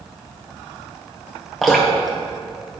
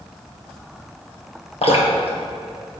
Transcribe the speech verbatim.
(no speech)